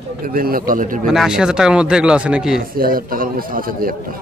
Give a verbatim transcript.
বিভিন্ন কোয়ালিটির মানে আশি হাজার টাকার মধ্যে এগুলো আছে নাকি? আশি হাজার টাকার মধ্যে আছে দুই একটা।